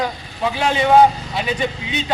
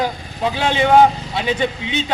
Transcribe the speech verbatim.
પગલાં લેવા અને જે પીડિત